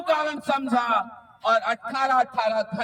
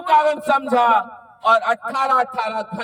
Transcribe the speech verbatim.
कारण समझा और अठारह अठारह